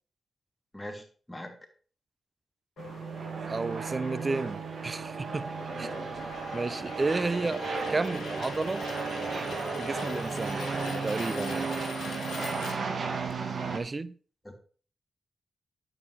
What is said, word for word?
ماشي معاك. أو سنتين. ماشي، إيه هي كم عضلة في جسم الإنسان تقريبا يعني؟ ماشي.